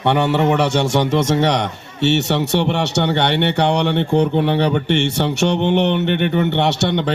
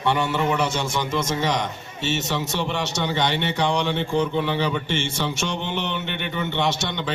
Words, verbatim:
మనమందరం కూడా చాలా సంతోషంగా ఈ సంక్షోభ రాష్ట్రానికి ఆయనే కావాలని కోరుకున్నాం. కాబట్టి ఈ సంక్షోభంలో ఉండేటటువంటి రాష్ట్రాన్ని